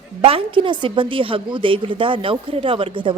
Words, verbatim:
ಬ್ಯಾಂಕಿನ ಸಿಬ್ಬಂದಿ ಹಾಗೂ ದೇಗುಲದ ನೌಕರರ ವರ್ಗದವರು